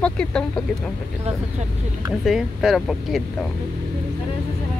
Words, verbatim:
Poquito, un poquito, un poquito. Sí, pero poquito.